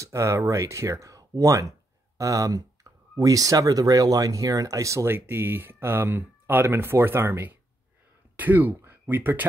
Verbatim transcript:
uh, right here. One, um, we sever the rail line here and isolate the um, Ottoman Fourth Army. Two, we protect